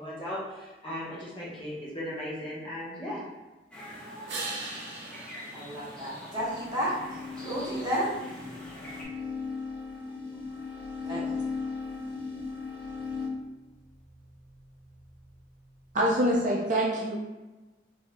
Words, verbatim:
words out. Um, I just thank you. It's been amazing, and yeah. I love that. Drag you back towards you there. I just want to say thank you